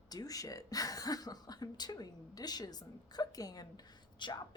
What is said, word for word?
do shit. I'm doing dishes and cooking and chopping